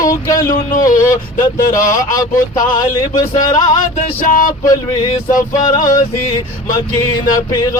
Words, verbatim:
کلونو د تر ابو طالب سره د شاپلوي سفر دي مکینه